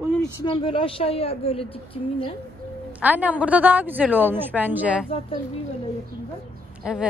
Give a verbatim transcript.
Onun için ben böyle aşağıya böyle diktim yine. Aynen burada daha güzel olmuş evet, bence. Zaten bir böyle yakında. Evet.